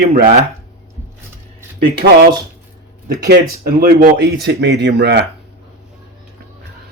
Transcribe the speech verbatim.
medium rare because the kids and Lou won't eat it medium rare.